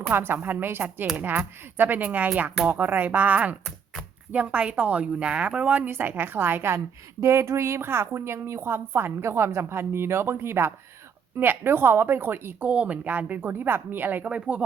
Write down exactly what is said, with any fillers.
ความสัมพันธ์ไม่ชัดเจนนะคะจะเป็นยังไงอยากบอกอะไรบ้างยังไปต่ออยู่นะเพราะว่านิสัยคล้ายๆกัน Daydream ค่ะคุณยังมีความฝันกับความสัมพันธ์นี้เนอะบางทีแบบเนี่ยด้วยความว่าเป็นคนอีโก้เหมือนกันเป็นคนที่แบบมีอะไรก็ไปพูด